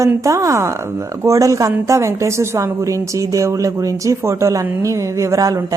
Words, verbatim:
అంతా గోడలకంతా వెంకటేశ్వర స్వామి గురించి, దేవుళ్ళ గురించి ఫోటోలు అన్ని వివరాలు ఉంటాయి.